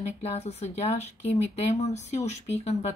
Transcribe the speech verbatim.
eine Klasse săgeaș, chemi temul si u shpikën